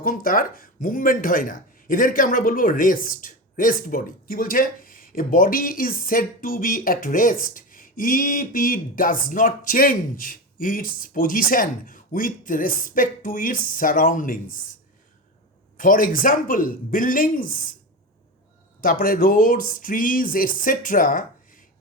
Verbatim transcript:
তখন তার মুভমেন্ট হয় না। এদেরকে আমরা বলবো রেস্ট, রেস্ট বডি। কি বলছে? এ body is said to B at rest if it does not change it's position with respect to its surroundings. For example buildings, তারপরে রোডস, ট্রিজ এটসেট্রা